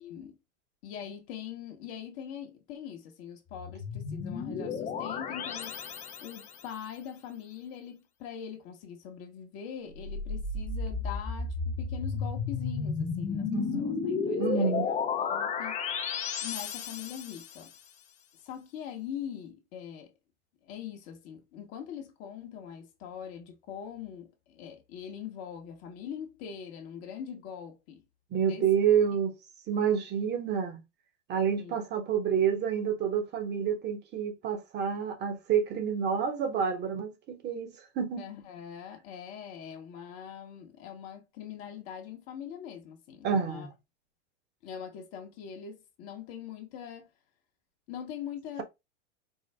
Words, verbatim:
E aí tem e aí tem tem isso, assim, os pobres precisam arranjar sustento, então o pai da família, ele pra ele conseguir sobreviver, ele precisa dar, tipo, pequenos golpezinhos, assim, nas pessoas, né, então eles querem dar um golpe nessa família rica. Só que aí, é é isso, assim, enquanto eles contam a história de como, eh, ele envolve a família inteira num grande golpe Meu desse Deus, imagina. Além de passar a pobreza, ainda toda a família tem que passar a ser criminosa, Bárbara, mas o que que é isso? Aham, é, é uma é uma criminalidade em família mesmo, assim, é Ah. uma é uma questão que eles não têm muita não têm muita